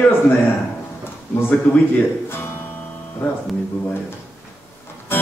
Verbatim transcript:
Серьезная, но заковыки разными бывают.